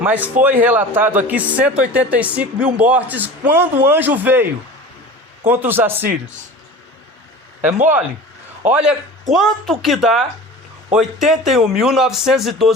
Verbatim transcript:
Mas foi relatado aqui cento e oitenta e cinco mil mortes quando o anjo veio contra os assírios. É mole? Olha quanto que dá oitenta e um mil novecentos e doze